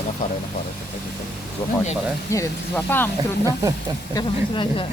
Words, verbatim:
Na farę, na farę. Złapałeś no, parę? Nie wiem, czy złapałam, trudno. W każdym razie